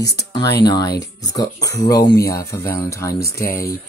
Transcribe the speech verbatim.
Ionide has got Chromia for Valentine's Day.